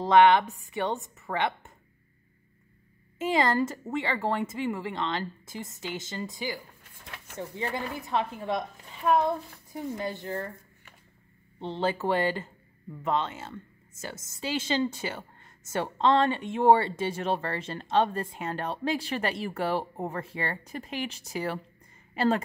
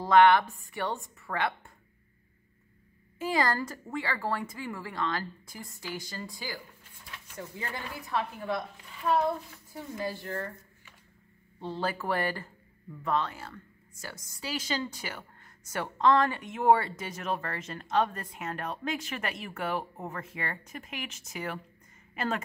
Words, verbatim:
lab skills prep. And we are going to be moving on to station two. So we are going to be talking about how to measure liquid volume. So station two. So on your digital version of this handout, make sure that you go over here to page two and look